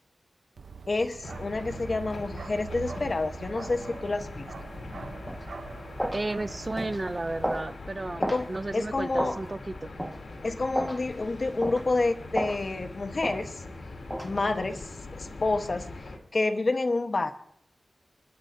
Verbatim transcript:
Es una que se llama Mujeres Desesperadas. Yo no sé si tú la has visto. Eh, me suena, la verdad, Es pero como, no sé si es me cuentas un como, poquito. es como un, di- un ti- un grupo de, de mujeres, madres, esposas, que viven en un bar